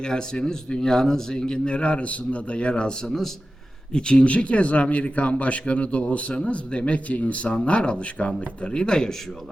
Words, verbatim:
gelseniz, dünyanın zenginleri arasında da yer alsanız, ikinci kez Amerikan başkanı da olsanız demek ki insanlar alışkanlıklarıyla yaşıyorlar.